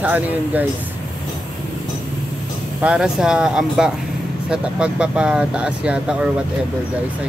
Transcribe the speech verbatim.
Ano yun guys, para sa amba, sa pagpapataas yata or whatever guys.